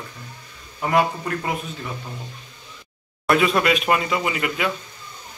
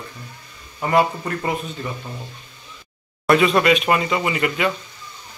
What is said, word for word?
अब मैं आपको पूरी प्रोसेस दिखाता हूँ। भाई जो उसका वेस्ट पानी था वो निकल गया